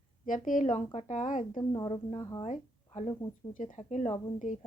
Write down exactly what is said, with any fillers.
যাতে লঙ্কাটা একদম নরম না হয়, ভালো মুচমুচে থাকে। লবণ দিয়ে